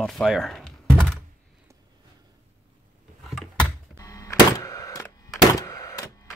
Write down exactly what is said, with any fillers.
not fire.